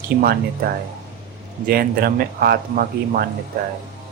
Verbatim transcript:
की मान्यता है। जैन धर्म में आत्मा की मान्यता है।